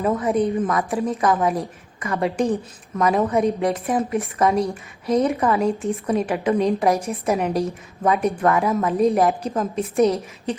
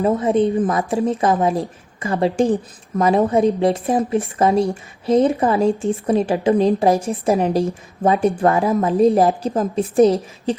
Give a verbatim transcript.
మనోహరి మాత్రమే కావాలి. కాబట్టి మనోహరి బ్లడ్ శాంపిల్స్ కానీ హెయిర్ కానీ తీసుకునేటట్టు నేను ట్రై చేస్తానండి. వాటి ద్వారా మళ్ళీ ల్యాబ్కి పంపిస్తే ఇక